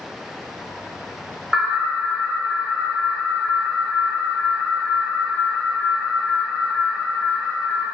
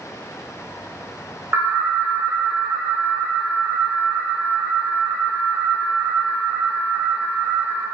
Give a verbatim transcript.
(no speech)